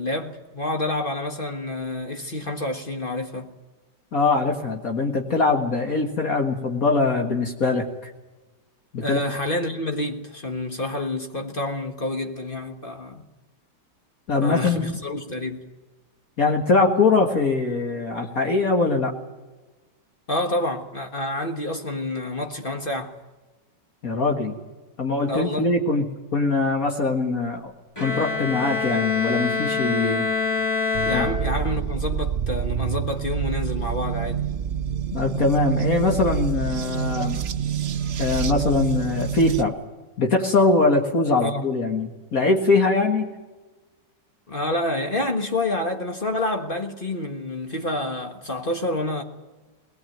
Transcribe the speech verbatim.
لاب، واقعد العب على مثلا اف سي خمسة وعشرين لو عارفها. اه عارفها. طب انت بتلعب ايه الفرقة المفضلة بالنسبة لك؟ بتلعب. أه حاليا ريال مدريد، عشان بصراحة السكواد بتاعهم قوي جدا يعني ف طب ما مثلا بيخسروش تقريبا. يعني بتلعب كورة في على الحقيقة ولا لا؟ اه طبعا، آه آه، عندي اصلا ماتش كمان ساعة. يا راجل، طب ما اه قلتليش والله. ليه؟ كنت كنا مثلا كنت رحت معاك يعني ولا مفيش؟ يا عم يا عم نبقى نظبط نبقى نظبط يوم وننزل مع بعض عادي. طب تمام. ايه مثلا آه، آه، مثلا آه، فيفا بتخسر ولا تفوز على طول؟ اه يعني لعيب فيها يعني؟ اه لا يعني شوية على قد، انا أصل أنا بلعب بقالي كتير من من فيفا تسعتاشر، وانا